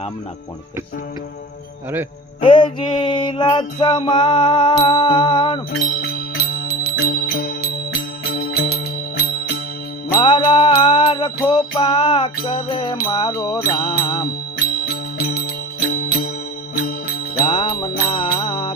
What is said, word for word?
કામના કોણ કરશે? અરે એ જી લક્ષ્મણ મારા રખો પા કરે મારો રામ રામ ના